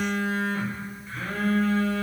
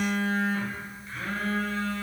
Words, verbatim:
(no speech)